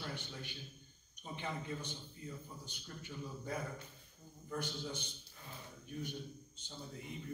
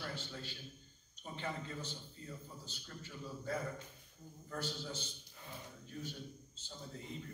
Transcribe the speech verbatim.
translation. It's going to kind of give us a feel for the scripture a little better versus us uh, using some of the Hebrew